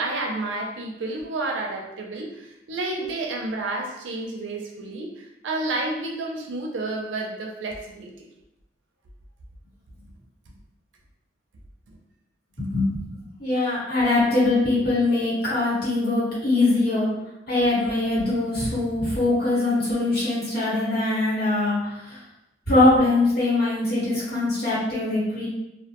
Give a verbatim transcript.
I admire people who are adaptable, like they embrace change gracefully. A life becomes smoother with the flexibility. Yeah, adaptable people make uh, teamwork easier. I admire those who focus on solutions rather than uh, problems. Their mindset is constructive, they